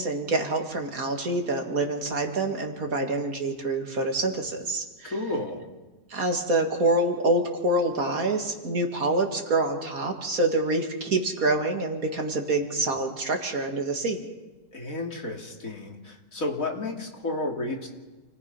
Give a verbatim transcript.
and get help from algae that live inside them and provide energy through photosynthesis. Cool. As the coral, old coral dies, new polyps grow on top, so the reef keeps growing and becomes a big solid structure under the sea. Interesting. So, what makes coral reefs